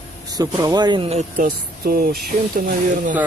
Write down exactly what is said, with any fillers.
Все проварено, это сто с чем-то, наверное.